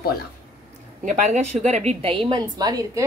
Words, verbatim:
போலாம். இங்க பாருங்க சுகர் எப்படி டைமண்ட்ஸ் மாதிரி இருக்கு.